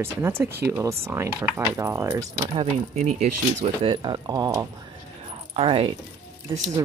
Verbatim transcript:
And that's a cute little sign for five dollars. Not having any issues with it at all. All right, this is a